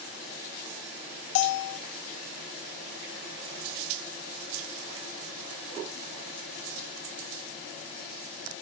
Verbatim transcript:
(no speech)